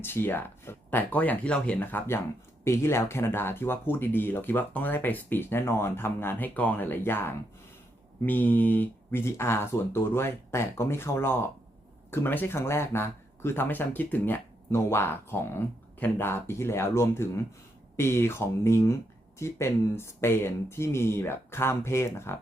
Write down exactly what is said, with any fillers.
เชียร์แต่ก็อย่างที่เราเห็นนะครับอย่างปีที่แล้วแคนาดาที่ว่าพูดดีๆเราคิดว่าต้องได้ไปสปีชแน่นอนทำงานให้กองหลายๆอย่างมี วี ที อาร์ ส่วนตัวด้วยแต่ก็ไม่เข้ารอบคือมันไม่ใช่ครั้งแรกนะคือทำให้ฉันคิดถึงเนี่ยโนวาของแคนาดาปีที่แล้วรวมถึงปีของนิงที่เป็นสเปนที่มีแบบข้ามเพศนะครับ